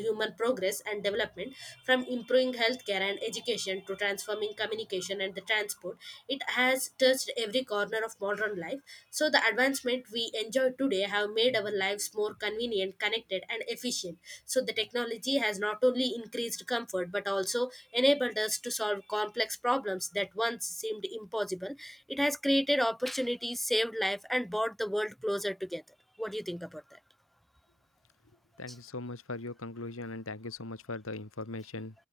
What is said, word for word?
human progress and development, from improving healthcare and education to transforming communication and the transport. It has touched every corner of modern life. So the advancement we enjoy today have made our lives more convenient, connected, and efficient. So the technology has not only increased comfort but also enabled us to solve complex problems that once seemed impossible. It has created opportunities, saved life, and brought the world closer together. What do you think about that? Thank you so much for your conclusion and thank you so much for the information.